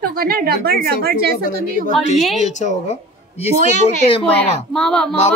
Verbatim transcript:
होगा ना, rubber rubber जैसा तो नहीं होगा। और ये अच्छा होगा, ये इसको बोलते हैं मावा मावा मावा।